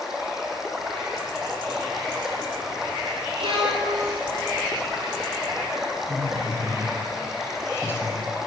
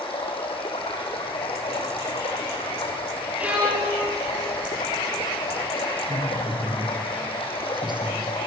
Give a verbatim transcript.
Thank you.